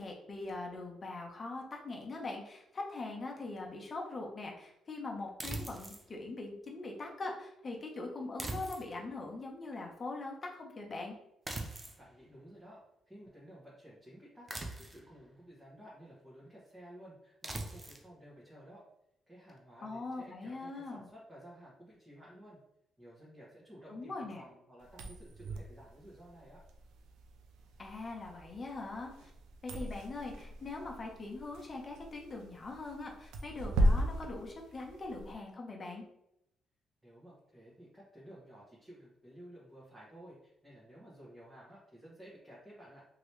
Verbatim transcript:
kẹt vì đường vào kho tắc nghẽn á bạn. Khách hàng thì bị sốt ruột nè, khi mà một tuyến vận chuyển bị chính bị tắc á, thì cái chuỗi cung ứng đó, nó bị ảnh hưởng giống như là phố lớn tắc không vậy bạn? Bạn nghĩ đúng rồi đó. Khi mà tuyến đường vận chuyển chính bị tắc thì chuỗi cung ứng cũng bị gián đoạn, như là phố lớn kẹt xe luôn, mà các phía sau đều phải chờ đó. Cái hàng hóa bị trễ, kéo theo cái sản xuất và giao hàng cũng bị trì hoãn luôn. Nhiều doanh nghiệp sẽ chủ động tìm dự phòng hoặc là tăng cái dự trữ để giảm cái rủi ro này á. À là vậy á hả? Vậy thì bạn ơi, nếu mà phải chuyển hướng sang các cái tuyến đường nhỏ hơn á, mấy đường đó nó có đủ sức gánh cái lượng hàng không vậy bạn? Nếu mà thế thì các tuyến đường nhỏ chỉ chịu được cái lưu lượng vừa phải thôi, nên là nếu mà dồn nhiều hàng á thì rất dễ bị kẹt tiếp bạn ạ.